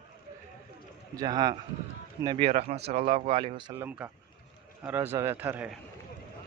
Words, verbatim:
जहाँ नबी रहमत सल्लल्लाहु अलैहि वसल्लम का रज़ा अथर है।